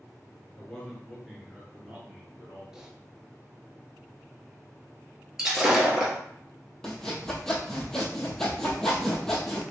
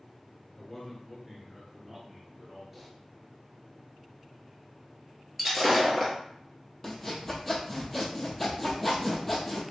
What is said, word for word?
I wasn't looking at the mountains at all.